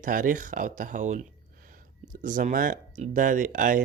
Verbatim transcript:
تاریخ او تحول. زما دا د آی